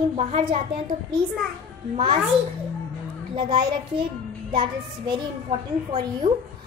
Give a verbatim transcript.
बाहर जाते हैं तो प्लीज़ मास्क लगाए रखिए, that is very important for you.